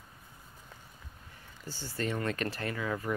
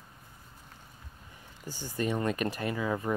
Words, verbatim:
This is the only container I've really